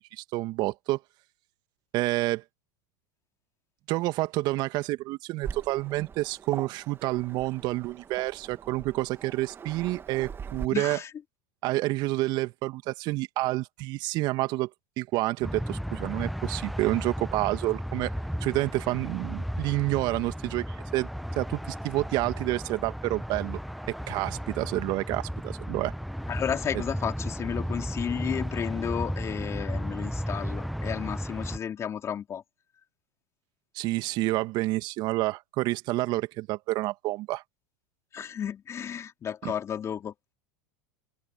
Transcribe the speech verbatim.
visto un botto. Eh, gioco fatto da una casa di produzione totalmente sconosciuta al mondo, all'universo, a qualunque cosa che respiri, eppure ha, ha ricevuto delle valutazioni altissime, amato da tutti quanti. Ho detto, scusa, non è possibile, è un gioco puzzle, come solitamente fanno, li ignorano sti giochi. Se, se ha tutti sti voti alti deve essere davvero bello, e caspita se lo è, caspita se lo è. Allora sai cosa faccio? Se me lo consigli prendo e me lo installo, e al massimo ci sentiamo tra un po'. Sì, sì, va benissimo. Allora, corri a installarlo perché è davvero una bomba. D'accordo, a dopo.